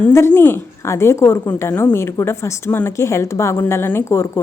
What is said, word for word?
అందరినీ అదే కోరుకుంటాను. మీరు కూడా ఫస్ట్ మనకి హెల్త్ బాగుండాలని కోరుకో